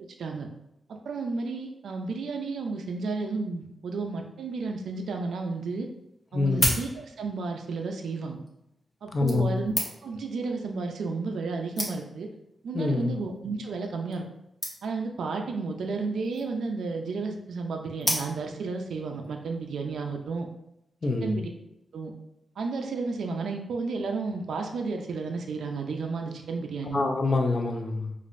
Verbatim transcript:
வச்சுட்டாங்க. அப்புறம் அந்த மாரி அ பிரியாணி அவங்க செஞ்சாலும் பொதுவா மட்டன் பிரியாணி செஞ்சுட்டாங்கன்னா வந்து, அவங்க இந்த ம். சீரக சம்பா அரிசியில தான் செய்வாங்க. அப்போ ஆமா. அது வந்து கொஞ்சம் ஜீரக சம்பா அரிசி ரொம்ப விலை அதிகமா இருக்கு. முன்னாடி வந்து ம். கொஞ்சம் விலை கம்மியா இருக்கும். ஆனா வந்து பாட்டி முதல்ல இருந்தே வந்து அந்த ஜீரக சம்பா பிரியாணி அந்த அரிசியில தான் செய்வாங்க. மட்டன் பிரியாணி ஆகட்டும், சிக்கன் ம். பிரியாணி ஆகட்டும், அந்த அரிசியில தான் செய்வாங்க. ஆனா இப்போ வந்து எல்லாரும் பாஸ்மதி அரிசியில தானே செய்றாங்க அதிகமா அந்த சிக்கன் ஆ பிரியாணி. ஆமாங்க, ஆமாங்க, ஆமா.